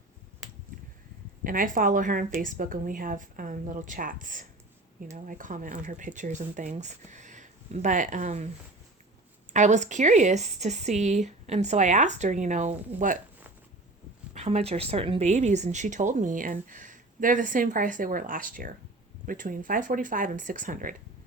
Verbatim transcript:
And I follow her on Facebook, and we have um, little chats. You know, I comment on her pictures and things. But um, I was curious to see, and so I asked her, you know, what, how much are certain babies? And she told me, and they're the same price they were last year, between five forty-five and six hundred.